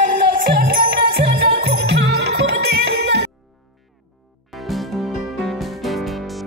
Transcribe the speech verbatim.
(no speech)